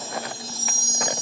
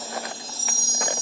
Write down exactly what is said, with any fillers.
(no speech)